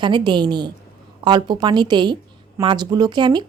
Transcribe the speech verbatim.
এখানে দেইনি। অল্প পানিতেই মাছগুলোকে আমি